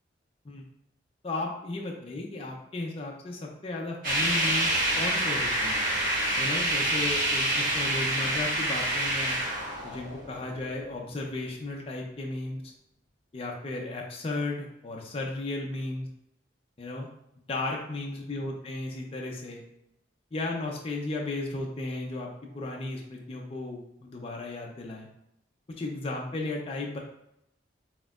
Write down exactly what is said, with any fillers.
हुँ। तो आप ये बताइए कि आपके हिसाब से सबसे ज़्यादा फ़नी मीम्स कौन-से होते हैं? यू नो जैसे एक जिसमें रोज़मर्रा की बातों में जिनको कहा जाए ऑब्ज़र्वेशनल टाइप के मीम्स या फिर एब्सर्ड और surreal memes, you know dark memes भी होते हैं इसी तरह से या नॉस्टैल्जिया बेस्ड होते हैं जो आपकी पुरानी स्मृतियों को दोबारा याद दिलाएँ। कुछ एग्ज़ाम्पल या टाइप बत